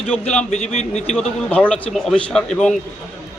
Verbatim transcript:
যোগ দিলাম। বিজেপির নীতিগতগুলো ভালো লাগছে অমিত শাহ এবং